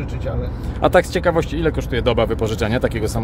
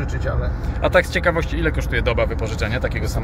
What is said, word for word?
Ale... A tak z ciekawości, ile kosztuje doba wypożyczenia takiego samochodu?